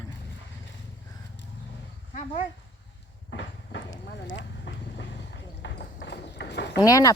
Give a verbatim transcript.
ห้ามเฮ้ยเก่งมากเลยแล้วตรงนี้น่ะ